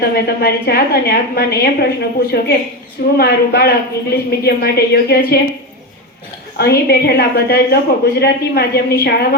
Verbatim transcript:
તમે તમારી જાત અને આત્માને એ પ્રશ્ન પૂછો કે શું મારું બાળક ઇંગ્લિશ મીડિયમ માટે યોગ્ય છે? અહીં બેઠેલા બધા જ લોકો ગુજરાતીમાં જેમની શાળામાં